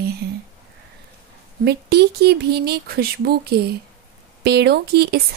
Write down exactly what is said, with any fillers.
हैं। मिट्टी की भीनी खुशबू के, पेड़ों की इस